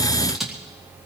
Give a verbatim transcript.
(no speech)